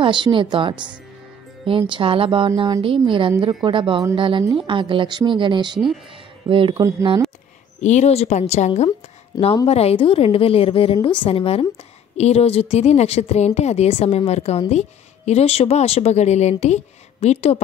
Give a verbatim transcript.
Ashwini thoughts. మేము చాలా బాగున్నామండి. మీరందరూ కూడా బాగుండాలని ఆ లక్ష్మీ గణేష్ని వేడుకుంటున్నాను. ఈరోజు పంచాంగం నవంబర్ ఐదు రెండు వేల ఇరవై రెండు శనివారం. ఈరోజు తిథి నక్షత్రం ఏంటి, అది ఏ సమయం వరకు ఉంది, ఈరోజు శుభ అశుభ గడియలు ఏంటి, వీటితో